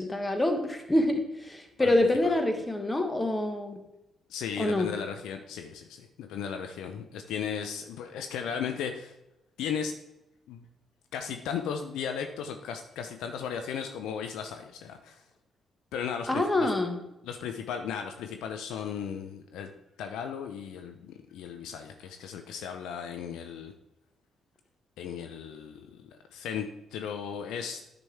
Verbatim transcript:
Tagalog, pero depende de la región, ¿no? O... Sí, ¿o depende no? de la región. Sí, sí, sí, depende de la región. Es, tienes, es que realmente tienes casi tantos dialectos o casi, casi tantas variaciones como islas hay, o sea... Pero nada, los, ah. los, los, principal, nada, los principales son el Tagalo y el, y el Bisaya, que es, que es el que se habla en el, en el centro-este